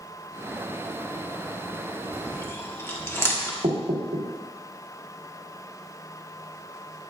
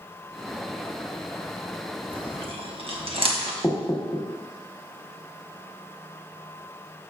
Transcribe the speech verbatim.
(no speech)